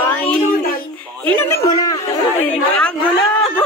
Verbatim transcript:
Inumin mo na. Ang gulo.